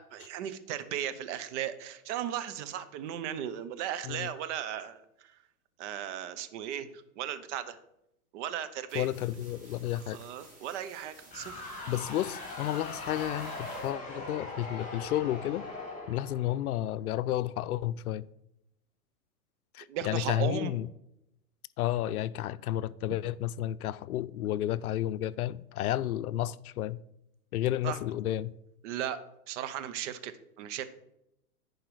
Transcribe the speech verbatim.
يعني في التربيه في الاخلاق. عشان انا ملاحظ يا صاحبي انهم يعني لا اخلاق ولا آه اسمه ايه ولا البتاع ده ولا تربيه ولا تربية ولا أي حاجة. آه ولا اي حاجه صفر. بس بص، أنا ملاحظ حاجة يعني في الحوار ده في ال- في الشغل وكده. ملاحظ إن هما بيعرفوا ياخدوا حقهم شوية، بياخدوا يعني حقهم. فاهمين. اه يعني ك- كمرتبات مثلا، كحقوق وواجبات عليهم كده، فاهم؟ عيال نصح شوية غير الناس اللي قدام. لا بصراحه انا مش شايف كده. انا شايف